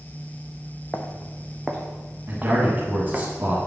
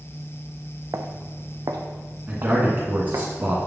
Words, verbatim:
I darted towards the spot.